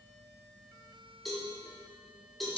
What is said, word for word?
(no speech)